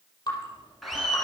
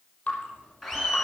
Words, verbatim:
(no speech)